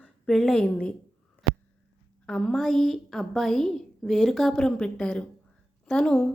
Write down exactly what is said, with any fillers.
పెళ్ళయింది. అమ్మాయి అబ్బాయి వేరు కాపురం పెట్టారు. తను